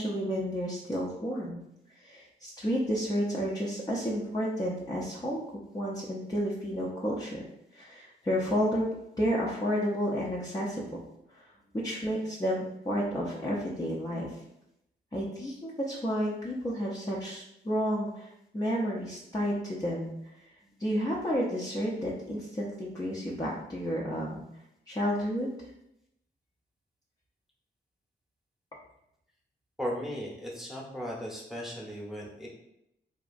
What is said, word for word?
especially when they're still warm. Street desserts are just as important as home-cooked ones in Filipino culture. They're, affordable, they're affordable and accessible, which makes them part of everyday life. I think that's why people have such strong memories tied to them. Do you have a dessert that instantly brings you back to your um, childhood? For me, it's champorado, especially when it